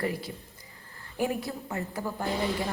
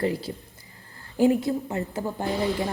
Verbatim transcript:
കഴിക്കും. എനിക്കും പഴുത്ത പപ്പായ കഴിക്കാൻ